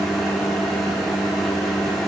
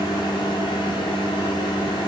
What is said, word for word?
(no speech)